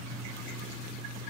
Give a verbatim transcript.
(no speech)